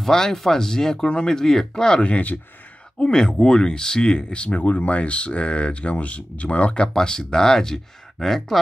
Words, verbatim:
vai fazer a cronometria. Claro, gente, o mergulho em si, esse mergulho mais, é, digamos, de maior capacidade, né? Claro,